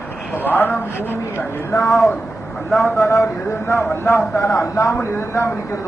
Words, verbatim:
வானம் பூமி எல்லா அல்லாஹ் தாலா எதெல்லாம் அல்லாஹ் தாலா அல்லாமல் எதெல்லாம் இருக்கிறதோ